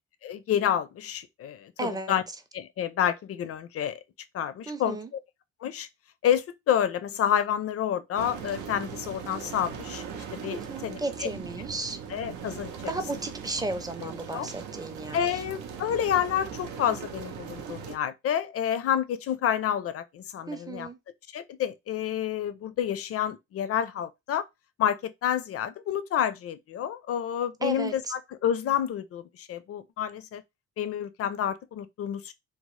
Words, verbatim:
Eee, yeni almış, eee, tavuktan, Evet. eee, belki bir gün önce Hı çıkarmış, hı. kontrol yapmış. Eee, süt de öyle. Mesela hayvanları orada, eee, kendisi oradan sağmış. İşte, Hı bir hı. teneke Getirmiş. içerisinde, kazan Daha içerisinde butik bir şey o zaman bu tutuyor. bahsettiğin yer. Eee, öyle yerler çok fazla benim bulunduğum yerde. Eee, hem geçim kaynağı olarak Hı insanların hı. yaptığı bir şey, bir de, eee, burada yaşayan yerel halk da marketten ziyade bunu tercih ediyor. Iıı, benim de Evet. zaten özlem duyduğum bir şey. Bu maalesef benim ülkemde artık unuttuğumuz